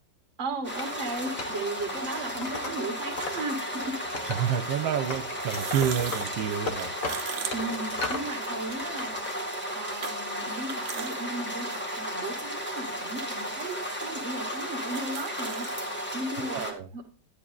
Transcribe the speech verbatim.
Ồ, ô kê, vậy vậy cái đó là hông có có buổi sáng ha? Cái đó là tầm trưa, tầm chiều luôn rồi. Ừm, nhưng mà hầu như á là, ờ, đi học á, nhưng mà đi học là buổi sáng là cũng còn có lúc có những giờ sáng là phải vô lớp mà, nhưng Đúng mà rồi. h